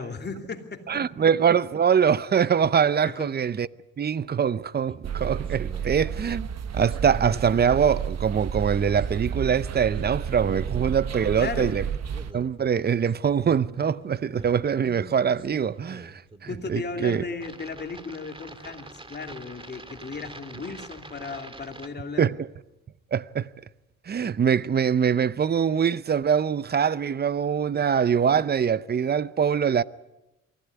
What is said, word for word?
Mejor solo. Vamos a hablar con el delfín, con, con, con el pez. Hasta, hasta me hago como, como el de la película esta, El Náufrago. Me cojo una pelota y le, hombre, le pongo un nombre y se vuelve mi mejor amigo. Justo te iba a hablar que... de, de la película de Tom Hanks, claro, que, que tuvieras un Wilson para, para poder hablar. Me, me, me, me pongo un Wilson, me hago un Harvey, me hago una Joana y al final Pablo la